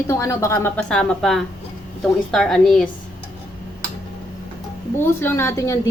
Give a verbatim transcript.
Itong ano, baka mapasama pa. Itong star anise. Buhos lang natin yan